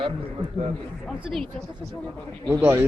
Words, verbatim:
Ну да.